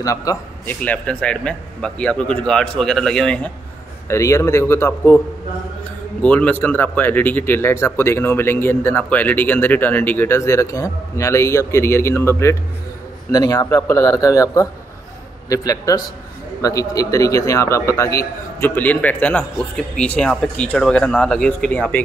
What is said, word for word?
आपका एक left hand side में, बाकी आपको कुछ गार्ड्स वगैरह लगे हुए हैं। रियर में देखोगे तो आपको गोल्ड में इसके अंदर आपको एलईडी की टेल लाइट्स आपको देखने को मिलेंगी। एंड देन आपको एलईडी के अंदर ही टर्न इंडिकेटर्स दे रखे हैं। यहाँ लगेगी आपके रियर की नंबर प्लेट। देन यहाँ पे आपको लगा रखा है आपका रिफ्लेक्टर्स। बाकी एक तरीके से यहाँ पे आपको, ताकि जो प्लेन बैठता है ना उसके पीछे यहाँ पे कीचड़ वगैरह ना लगे, उसके लिए यहाँ पे